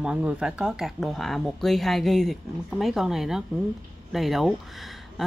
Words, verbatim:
Mọi người phải có card đồ họa một gi ga bai, hai gi ga bai thì mấy con này nó cũng đầy đủ. À,